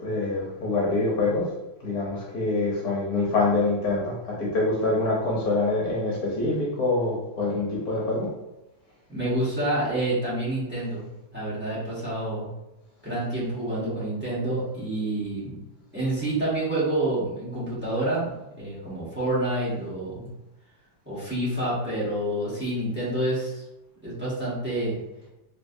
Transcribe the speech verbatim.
eh, jugar videojuegos. Digamos que soy muy fan de Nintendo. ¿A ti te gusta alguna consola en específico o algún tipo de juego? Me gusta eh, también Nintendo. La verdad he pasado gran tiempo jugando con Nintendo y en sí también juego en computadora eh, como Fortnite o, o FIFA, pero sí, Nintendo es, es bastante